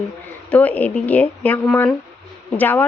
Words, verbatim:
তো এদিকে মেহমান যাওয়ার